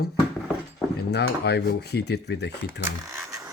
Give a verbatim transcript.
And now I will heat it with the heat lamp.